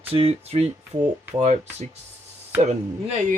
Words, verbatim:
two, three, four, five, six, seven. No, you